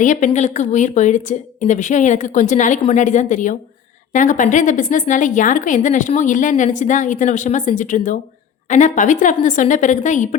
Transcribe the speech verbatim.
நிறைய பெண்களுக்கு உயிர் போயிடுச்சு. இந்த விஷயம் எனக்கு கொஞ்ச நாளைக்கு முன்னாடி தான் தெரியும். நாங்கள் பண்ணுற இந்த பிஸ்னஸ்னால யாருக்கும் எந்த நஷ்டமும் இல்லைன்னு நினச்சி தான் இத்தனை வருஷமாக செஞ்சுட்டு இருந்தோம். ஆனால் பவித்ரா வந்து சொன்ன பிறகு தான் இப்படி